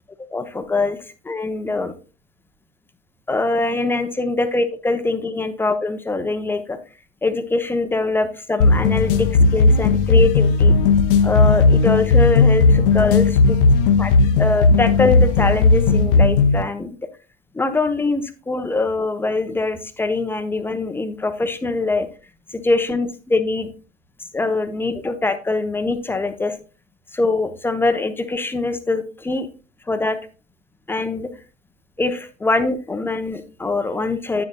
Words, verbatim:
uh, for girls, and uh, uh, enhancing the critical thinking and problem solving. Like uh, education develops some analytic skills and creativity. Uh, it also helps girls to tack- uh, tackle the challenges in life, and not only in school uh, while they're studying, and even in professional uh, situations they need uh, need to tackle many challenges. So somewhere education is the key for that. And if one woman or one child